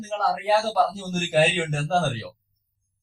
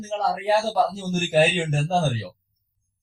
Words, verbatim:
നിങ്ങൾ അറിയാതെ പറഞ്ഞു വന്നൊരു കാര്യമുണ്ട്. എന്താണെന്നറിയോ?